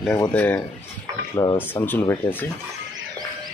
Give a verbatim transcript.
లేకపోతే ఇట్లా సంచులు పెట్టేసి